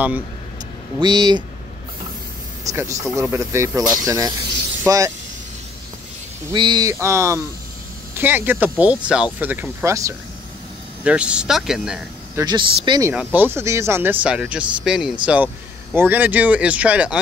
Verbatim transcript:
Um, we, it's got just a little bit of vapor left in it, but we um, can't get the bolts out for the compressor. They're stuck in there. They're just spinning. Both of these on this side are just spinning. So what we're gonna do is try to